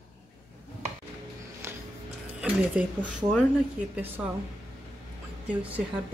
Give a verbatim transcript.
Eu levei pro forno aqui, pessoal. Deu esse rabinho.